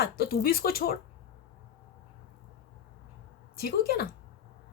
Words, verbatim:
तो तू भी इसको छोड़। ठीक हो क्या ना।